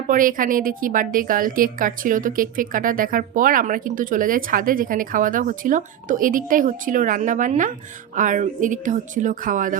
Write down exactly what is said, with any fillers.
তারপরে এখানে দেখি বার্থডে গার্ল কেক কাটছিল, তো কেক ফেক কাটা দেখার পর আমরা কিন্তু চলে যাই ছাদে যেখানে খাওয়া দাওয়া হচ্ছিল। তো এদিকটাই হচ্ছিল রান্না বান্না আর এদিকটা হচ্ছিল খাওয়া দাওয়া।